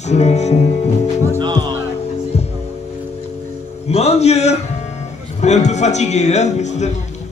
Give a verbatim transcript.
Non. Mon Dieu, je suis un peu fatigué, hein, mais c'est tellement...